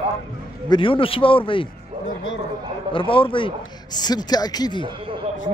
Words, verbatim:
مليون وسبعة وأربعين أربعة وأربعين سنة تأكيدي.